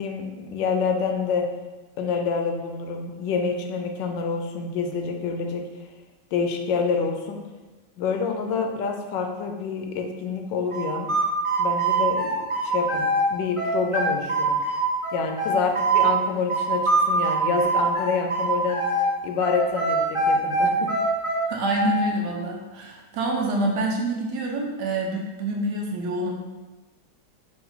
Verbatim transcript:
yerlerden de önerilerde bulunurum. Yeme içme mekanları olsun, gezilecek, görülecek değişik yerler olsun. Böyle ona da biraz farklı bir etkinlik olur ya. Bence de şey yapın, bir program oluşturun. Yani kız artık bir Ankamol dışına çıksın yani. Yazık Ankara'yı Ankamol'den ibaret zannedecek yakında. Aynen öyle valla. Tamam o zaman ben şimdi gidiyorum. Ee, bugün biliyorsun yoğun